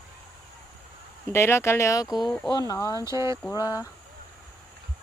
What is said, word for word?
đây là cái liệu của nó chơi của là